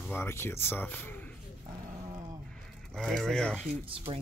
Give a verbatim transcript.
A lot of cute stuff. Oh, there we go. Cute spring